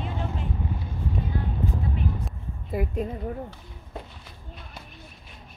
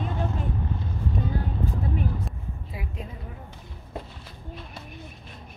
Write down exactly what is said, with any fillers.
thirty na guro.